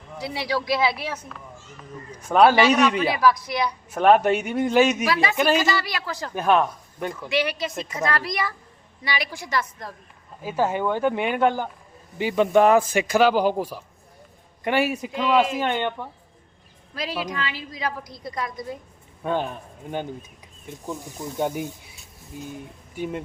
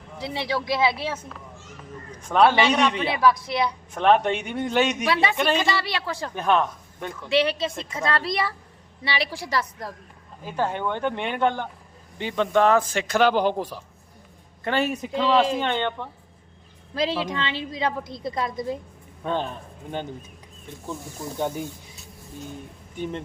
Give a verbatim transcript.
ਜਿੰਨੇ ਜੋਗੇ ਹੈਗੇ ਅਸੀਂ ਸਲਾਹ ਲਈ ਦੀ ਵੀ ਆ ਬਖਸ਼ਿਆ ਸਲਾਹ ਦਈ ਦੀ ਵੀ ਲਈ ਦੀ ਵੀ ਕਿ ਨਹੀਂ ਸਿੱਖਦਾ ਵੀ ਆ ਕੁਛ ਹਾਂ ਬਿਲਕੁਲ ਦੇਖ ਕੇ ਸਿੱਖਦਾ ਵੀ ਆ ਨਾਲੇ ਕੁਛ ਦੱਸਦਾ ਵੀ ਇਹ ਤਾਂ ਹੈ ਉਹ ਇਹ ਤਾਂ ਮੇਨ ਗੱਲ ਆ ਵੀ ਬੰਦਾ ਸਿੱਖਦਾ ਬਹੁਤ ਕੁਛ ਆ ਕਿ ਨਹੀਂ ਸਿੱਖਣ ਵਾਸਤੇ ਆਏ ਆਪਾਂ ਮੇਰੀ ਜਠਾਣੀ ਨੂੰ ਵੀ ਰੱਬ ਠੀਕ ਕਰ ਦੇਵੇ ਹਾਂ ਇਹਨਾਂ ਨੂੰ ਵੀ ਠੀਕ ਬਿਲਕੁਲ ਕੋਈ ਗੱਲ ਨਹੀਂ ਵੀ